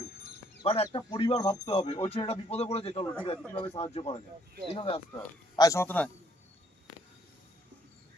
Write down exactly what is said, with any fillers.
But একটা পরিবার ভাবতে হবে, ওই ছেলেটা বিপদে পড়েছে, চলো ঠিক আছে কিভাবে সাহায্য করা যায়, এইভাবে আসতে হবে। আয় সমর্থন